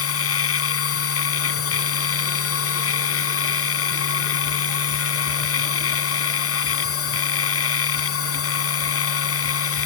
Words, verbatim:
(no speech)